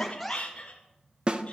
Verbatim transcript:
(no speech)